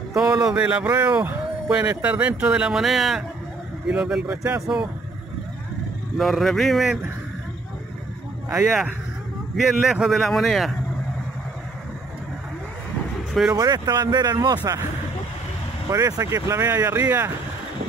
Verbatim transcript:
Todos los del apruebo pueden estar dentro de la moneda y los del rechazo los reprimen allá, bien lejos de la moneda. Pero por esta bandera hermosa, por esa que flamea allá arriba,